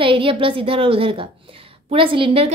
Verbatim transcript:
area plus इधर और उधर का पूरा सिलेंडर का